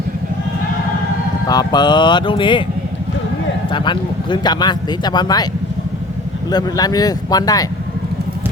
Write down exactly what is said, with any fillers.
ต่อเปิดตรงนี้จ่ายพันคืนกลับมาตีจ่ายบอลไว้เริ่มไล่ไปนึงบอลได้